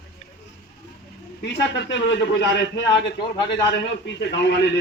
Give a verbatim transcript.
पीछा करते हुए जो गुजारे थे, आगे चोर भागे जा रहे हैं और पीछे गांव वाले